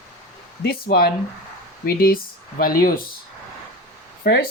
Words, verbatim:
this one with these values. First,